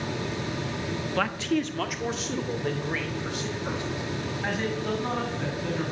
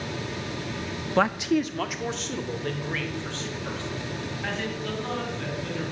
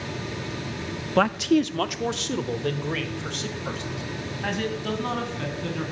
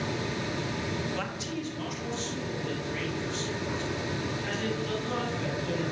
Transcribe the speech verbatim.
Black tea is much more suitable than green for sick persons, as it does not affect the